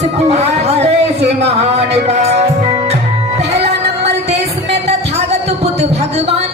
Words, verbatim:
देश महान का पहला नंबर देश में तथागत बुद्ध भगवान